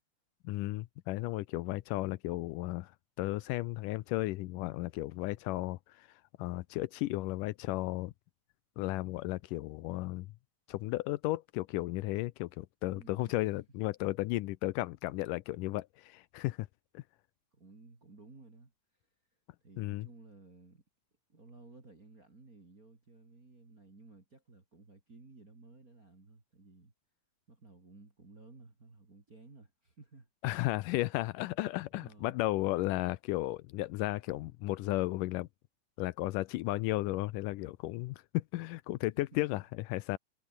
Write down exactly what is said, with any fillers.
Ừ. Đấy xong rồi kiểu vai trò là kiểu à, tớ xem thằng em chơi thì thỉnh thoảng là kiểu vai trò ờ, chữa trị hoặc là vai trò làm gọi là kiểu ờ, chống đỡ tốt kiểu kiểu như thế, kiểu kiểu tớ tớ không chơi nhưng mà tớ tớ nhìn thì tớ cảm cảm nhận là kiểu như vậy. cũng cũng đúng rồi đó. Thì nói Ừ. chung là lâu lâu có thời gian rảnh thì vô chơi mấy game này, nhưng mà chắc là cũng phải kiếm cái gì đó mới để làm thôi, tại vì bắt đầu cũng cũng lớn rồi, bắt đầu cũng chán rồi. À, thế à. Ờ, Bắt đầu gọi là kiểu nhận ra kiểu một giờ của mình là là có giá trị bao nhiêu rồi đúng không? Thế là kiểu cũng cũng thấy tiếc tiếc à hay, hay sao?